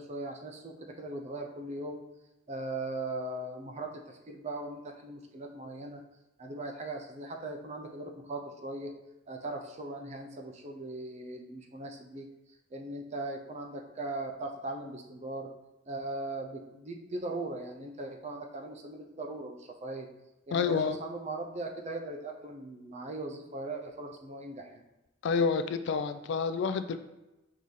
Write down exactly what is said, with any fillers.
شويه عشان السوق كده كده بيتغير كل يوم. آه، مهارات التفكير بقى وان انت تحل مشكلات معينه، يعني دي بقت حاجه اساسيه. حتى يكون عندك اداره مخاطر شويه، آه، تعرف الشغل انهي انسب والشغل اللي مش مناسب ليك، ان انت يكون عندك آه، بتعرف تتعلم باستمرار. آه، بت- دي دي ضروره، يعني انت يكون عندك تعليم مستمر، دي ضروره مش رفاهيه. لان لو الشخص ايوه عنده المهارات دي اكيد هيقدر يتاقلم مع اي وظيفه ويلاقي فرص ان هو ينجح يعني. ايوه اكيد طبعا. فالواحد